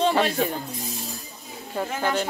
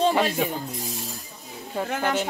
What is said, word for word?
Keren